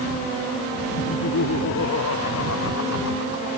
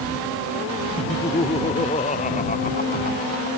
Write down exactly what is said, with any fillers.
(no speech)